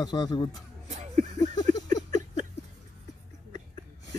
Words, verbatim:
శ్వాస గుర్తు